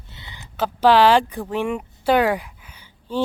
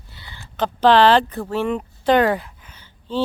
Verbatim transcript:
kapag winter.